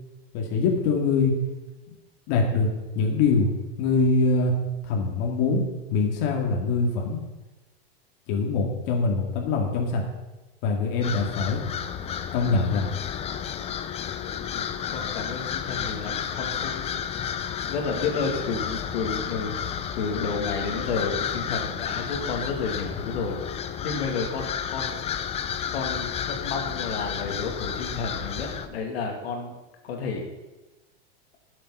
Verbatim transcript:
và sẽ giúp cho ngươi đạt được những điều ngươi thầm mong muốn, miễn sao là ngươi vẫn giữ một cho mình một tấm lòng trong sạch. Và người em đã phải công nhận rằng rất là biết ơn từ từ từ từ đầu ngày đến giờ sinh thành đã giúp con rất là nhiều thứ rồi, nhưng bây giờ con con con rất mong là lời hứa của sinh thành nhất đấy là con có thể